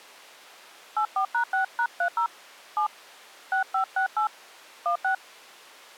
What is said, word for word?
(no speech)